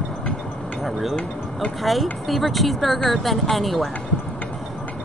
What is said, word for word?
Not really. Okay, favorite cheeseburger then anywhere.